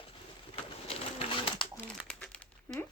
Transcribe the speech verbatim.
Hm?